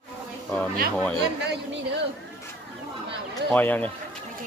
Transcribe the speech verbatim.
อ๋อมีหอยหอยยังไง